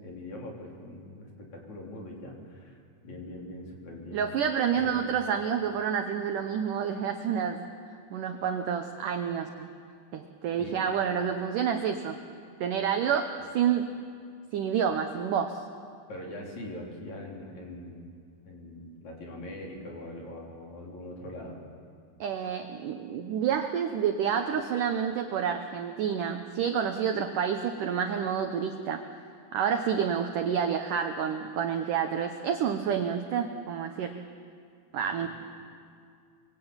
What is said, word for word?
el idioma, pues un espectáculo muy bella, bien, bien, bien, súper bien. Lo fui aprendiendo de otros amigos que fueron haciendo lo mismo desde hace unas, unos cuantos años. Este, dije, ah, bueno, lo que funciona es eso, tener algo sin, sin idioma, sin voz. Pero ya ha sido aquí ya en, en, en Latinoamérica o, o, o algún otro lado. Eh, viajes de teatro solamente por Argentina. Sí he conocido otros países, pero más en modo turista. Ahora sí que me gustaría viajar con, con el teatro. Es, es un sueño, ¿viste? Como decir, a mí